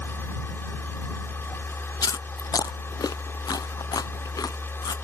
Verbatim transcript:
(no speech)